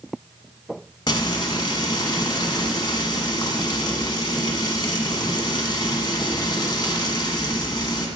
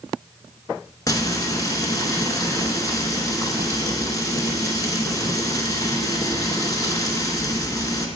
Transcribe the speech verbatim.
(no speech)